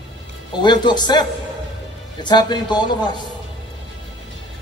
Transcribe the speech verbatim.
But we have to accept it's happening to all of us.